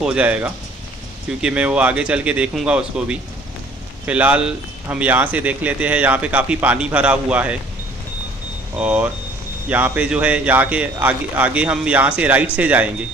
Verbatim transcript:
हो जाएगा, क्योंकि मैं वो आगे चल के देखूँगा उसको भी। फ़िलहाल हम यहाँ से देख लेते हैं। यहाँ पे काफ़ी पानी भरा हुआ है और यहाँ पे जो है यहाँ के आगे आगे हम यहाँ से राइट से जाएंगे।